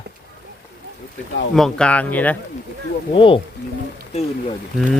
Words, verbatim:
มองกลางนี่นะโอ้ตื่นเลย